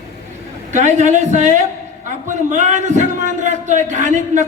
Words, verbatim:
काय झालंय साहेब, आपण मान सन्मान राखतोय, घाणीत